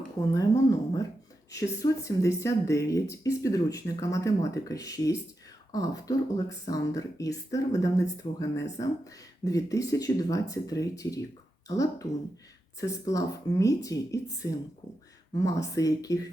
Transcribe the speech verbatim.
Виконуємо номер шістсот сімдесят дев'ять із підручника «Математика шість», автор Олександр Істер, видавництво «Генеза», дві тисячі двадцять третій рік. Латунь – це сплав міді і цинку, маси яких